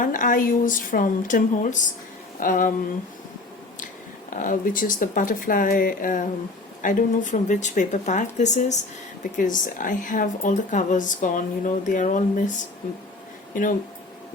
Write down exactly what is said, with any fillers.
One I used from Tim Holtz, um, uh, which is the butterfly. Um, I don't know from which paper pack this is, because I have all the covers gone. You know, they are all mis, you know,